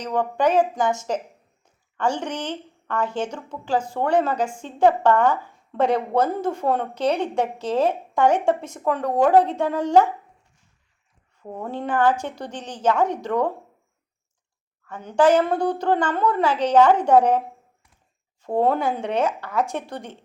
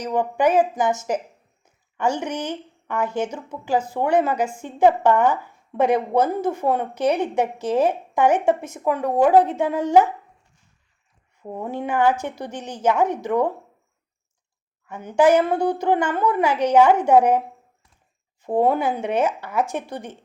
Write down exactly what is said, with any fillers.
ಇವ ಪ್ರಯತ್ನ ಅಷ್ಟೆ. ಅಲ್ರಿ ಆ ಹೆದ್ರು ಪುಕ್ಲ ಸೂಳೆ ಮಗ ಸಿದ್ದಪ್ಪ ಬರೀ ಒಂದು ಫೋನು ಕೇಳಿದ್ದಕ್ಕೆ ತಲೆ ತಪ್ಪಿಸಿಕೊಂಡು ಓಡೋಗಿದ್ದಾನಲ್ಲ. ಫೋನಿನ ಆಚೆ ತುದಿಲಿ ಯಾರಿದ್ರು? ಅಂತ ಯಮದೂತರು ನಮ್ಮೂರ್ನಾಗೆ ಯಾರಿದ್ದಾರೆ? ಫೋನ್ ಅಂದರೆ ಆಚೆ ತುದಿ,